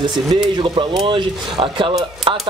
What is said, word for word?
C D, jogou pra longe, aquela